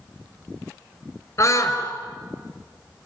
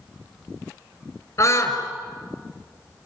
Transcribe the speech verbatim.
Ah!